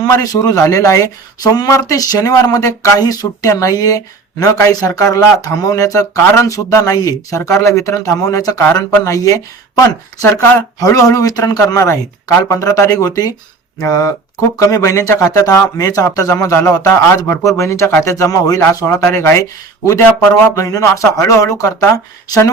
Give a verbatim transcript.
सोमवारी सुरू झालेला आहे. सोमवार ते शनिवार मध्ये काही सुट्ट्या नाहीये, न काही सरकारला थांबवण्याचं कारण सुद्धा नाहीये, सरकारला वितरण थांबवण्याचं कारण पण नाहीये. पण सरकार हळूहळू वितरण करणार आहे. काल पंधरा तारीख होती, खूप कमी बहिणींच्या खात्यात हा मेचा हप्ता जमा झाला होता. आज भरपूर बहिणींच्या खात्यात जमा होईल. आज सोळा तारीख आहे. उद्या परवा बहिणींनो असं हळूहळू करता शनिवार